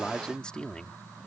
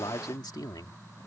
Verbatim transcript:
Lives in stealing.